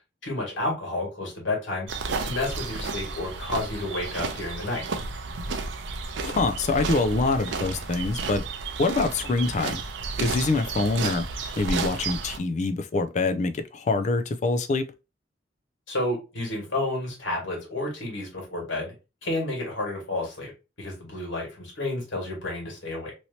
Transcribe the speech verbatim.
Too much alcohol close to bedtime can mess with your sleep or cause you to wake up during the night. Huh, so I do a lot of those things, but what about screen time? Is using my phone or maybe watching T V before bed make it harder to fall asleep? So, using phones, tablets, or T Vs before bed can make it harder to fall asleep because the blue light from screens tells your brain to stay awake.